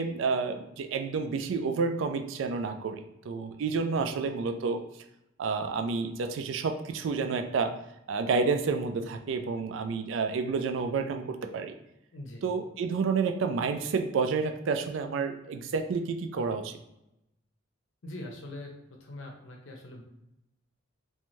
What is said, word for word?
আ যে একদম বেশি ওভার কমিট যেন না করি। তো এইজন্য আসলে মূলত আ আমি চাচ্ছি যে সবকিছু যেন একটা আ গাইডেন্স এর মধ্যে থাকে এবং আমি আ এগুলো যেন ওভারকাম করতে পারি। জি। তো এই ধরনের একটা মাইন্ডসেট বজায় রাখতে আসলে আমার এক্সাক্টলি কি, কি করা উচিত? জি, আসলে প্রথম এ আপনাকে আসলে